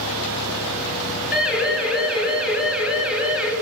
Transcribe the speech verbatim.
(no speech)